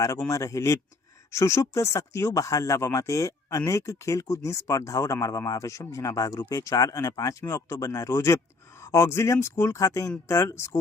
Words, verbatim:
બાળકોમાં રહેલી સુષુપ્ત શક્તિઓ બહાર લાવવા માટે અનેક ખેલકૂદની સ્પર્ધાઓ રમાડવામાં આવે છે, જેના ભાગરૂપે ચાર અને પાંચમી ઓક્ટોબરના રોજ ઓક્ઝિલિયમ સ્કૂલ ખાતે ઇન્ટર સ્કૂલ